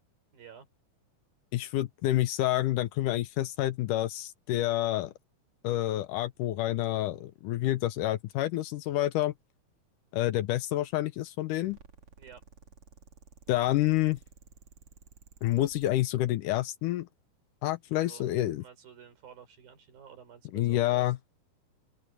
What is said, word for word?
Ja. Ich würde nämlich sagen, dann können wir eigentlich festhalten, dass der äh, Arc, wo Rainer revealed, dass er halt ein Titan ist und so weiter, äh, der beste wahrscheinlich ist von denen. Ja. Dann muss ich eigentlich sogar den ersten Arc vielleicht so. So, Äh, meinst du den Fall of Shiganshina oder meinst du besonders? ja,